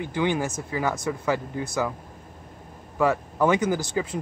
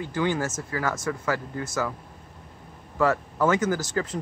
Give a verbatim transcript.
Doing this if you're not certified to do so. But I'll link in the description